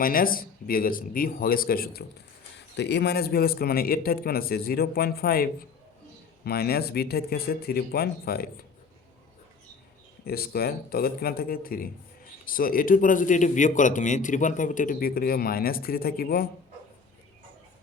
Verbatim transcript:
Minus বিয়োগের B hog square সূত্র। তো এ মাইনাস বি হগ স্কোয়ার মানে এর ঠাইত কিমান আছে জিরো পয়েন্ট ফাইভ মাইনাস বির ঠাইত কি আছে থ্রি পয়েন্ট ফাইভ স্কোয়ার তগত কিমান থাকে থ্রি। সো এটুর পৰা যদি এটু বিয়োগ কৰা তুমি থ্রি পয়েন্ট ফাইভ এটু বিয়োগ কৰি মাইনাস থ্রি থাকিব